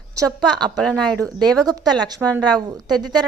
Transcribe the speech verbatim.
చొప్ప అప్పలనాయుడు, దేవగుప్త లక్ష్మణరావు తదితర